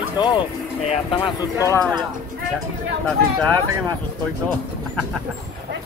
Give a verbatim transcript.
todo. Ella hasta me asustó, la, ya, la cinchada que me asustó y todo.